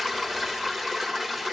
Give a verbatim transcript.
(no speech)